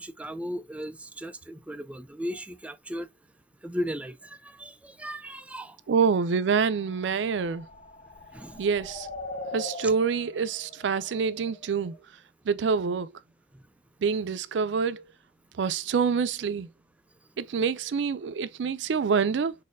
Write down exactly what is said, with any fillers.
Chicago is just incredible. The way she captured everyday life. Oh, Vivian Mayer. Yes, her story is fascinating too, with her work being discovered posthumously. It makes me it makes you wonder